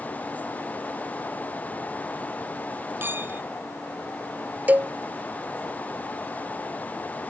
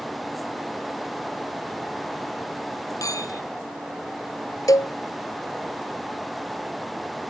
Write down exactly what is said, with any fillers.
(no speech)